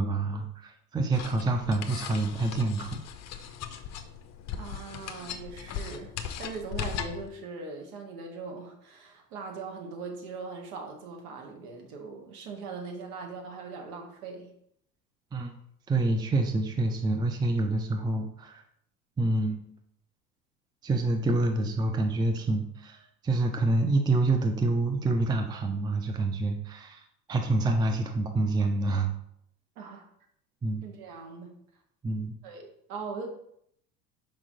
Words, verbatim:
吗？而且好像反复炒也不太健康。啊，也是，但是总感觉就是像你的这种辣椒很多、鸡肉很少的做法里面，就剩下的那些辣椒还有点浪费。嗯，对，确实确实，而且有的时候，嗯，就是丢了的时候感觉挺，就是可能一丢就得丢丢一大盘嘛，就感觉还挺占垃圾桶空间的。啊，嗯是这样的。嗯对，然后我就